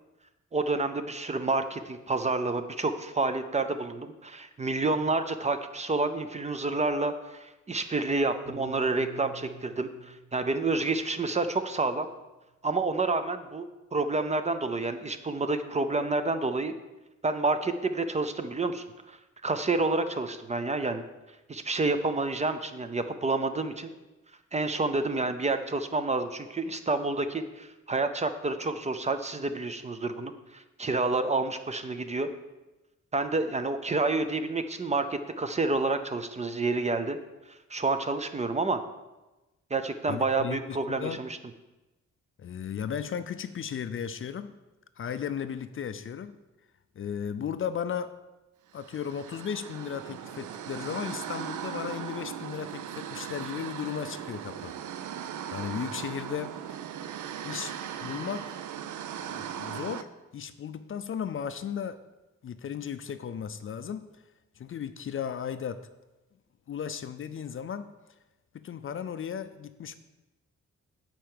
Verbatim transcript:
O dönemde bir sürü marketing, pazarlama, birçok faaliyetlerde bulundum. Milyonlarca takipçisi olan influencerlarla işbirliği yaptım. Onlara reklam çektirdim. Yani benim özgeçmişim mesela çok sağlam. Ama ona rağmen bu problemlerden dolayı, yani iş bulmadaki problemlerden dolayı ben markette bile çalıştım, biliyor musun? Kasiyer olarak çalıştım ben ya, yani hiçbir şey yapamayacağım için, yani yapıp bulamadığım için en son dedim yani bir yerde çalışmam lazım. Çünkü İstanbul'daki hayat şartları çok zor. Sadece siz de biliyorsunuzdur bunu. Kiralar almış başını gidiyor. Ben de yani o kirayı ödeyebilmek için markette kasiyer olarak çalıştığımız yeri geldi. Şu an çalışmıyorum ama gerçekten Yani bayağı benim büyük problem dışında yaşamıştım. e, ya ben şu an küçük bir şehirde yaşıyorum. Ailemle birlikte yaşıyorum. E, burada bana atıyorum otuz beş bin lira teklif ettikleri zaman İstanbul'da bana elli beş bin lira teklif etmişler gibi bir duruma çıkıyor kapı. Yani büyük şehirde iş bulmak zor. İş bulduktan sonra maaşın da yeterince yüksek olması lazım. Çünkü bir kira, aidat, ulaşım dediğin zaman bütün paran oraya gitmiş